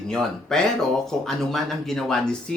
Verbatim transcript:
Yon. Pero kung ano man ang ginawa ni C